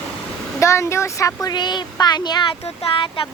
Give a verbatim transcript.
दोन दिवसापूर्वी पाणी आत होतं, आता